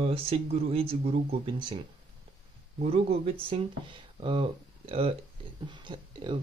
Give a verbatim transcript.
Uh, Sikh Guru is Guru Gobind Singh. Guru Gobind Singh uh, uh, uh,